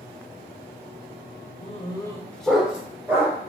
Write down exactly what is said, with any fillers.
(no speech)